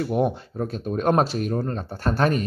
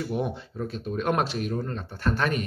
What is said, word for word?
이렇게 또 우리 음악적 이론을 갖다 탄탄히